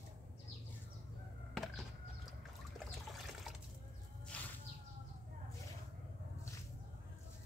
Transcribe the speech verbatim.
(no speech)